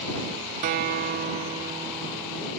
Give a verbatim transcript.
(no speech)